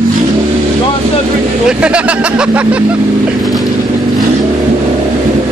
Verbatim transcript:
No, I'm not bringing it.